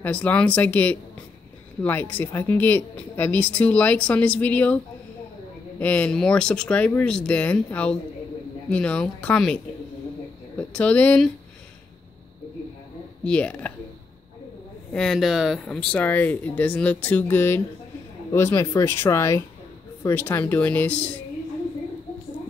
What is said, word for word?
As long as I get likes. If I can get at least two likes on this video and more subscribers, then I'll, you know, comment. But till then, yeah. And uh, I'm sorry it doesn't look too good. It was my first try, first time doing this.